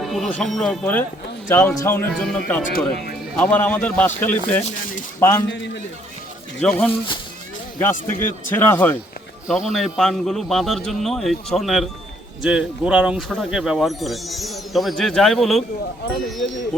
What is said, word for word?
পুনঃসংগ্রহ করে চাল ছাউনির জন্য কাজ করে। আবার আমাদের বাঁশখালীতে পান যখন গাছ থেকে ছেঁড়া হয় তখন এই পানগুলো বাঁধার জন্য এই ছনের যে গোড়ার অংশটাকে ব্যবহার করে। তবে যে যাই বলুক